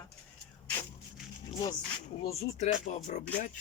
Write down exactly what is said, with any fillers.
Лозу треба обробляти